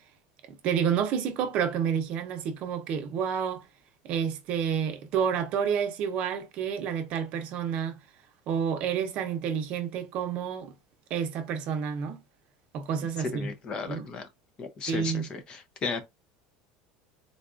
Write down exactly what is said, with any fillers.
te digo, no físico, pero que me dijeran así como que, wow, este, tu oratoria es igual que la de tal persona, o eres tan inteligente como esta persona, ¿no? O cosas Sí, así, claro, ¿no? claro. Sí, sí, Sí, sí. Tiene,